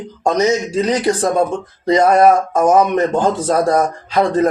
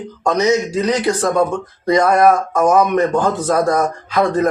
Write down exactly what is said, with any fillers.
अनेक दिली के सबब रियाया अवाम में बहुत ज़्यादा हर दिल